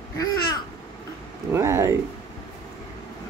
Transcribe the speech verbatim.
Bye.